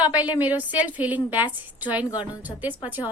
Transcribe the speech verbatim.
तपाईले मेरो self healing batch join गर्नुहुन्छ त्यसपछि